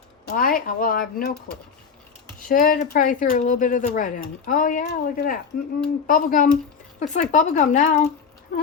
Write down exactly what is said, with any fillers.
Why? Well, I have no clue. Should have probably threw a little bit of the red in. Oh, yeah, look at that. Mm-mm. Bubble gum. Looks like bubble gum now.